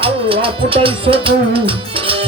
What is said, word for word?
আল্লাহ ফুটাইছে